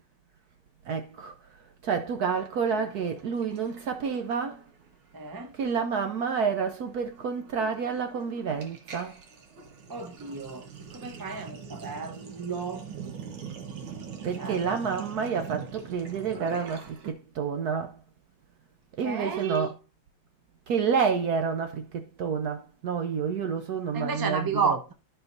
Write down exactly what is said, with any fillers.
Ecco, cioè tu calcola che lui non sapeva eh? che la mamma era super contraria alla convivenza. Oddio, come fai a non saperlo? Perché eh. la mamma gli ha fatto credere che era una fricchettona. E invece no, che lei era una fricchettona. No, io, io lo sono. E invece è una bigotto.